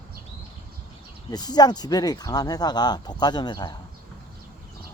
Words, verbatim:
시장 지배력이 강한 회사가 독과점 회사야.